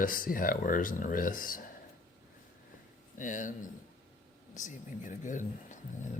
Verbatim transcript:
Let's see how it wears in the wrists. And see if we can get a good